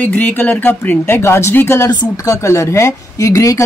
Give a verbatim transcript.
grey colour का print है, गाजरी colour suit का कलर है, ये ग्रे कलर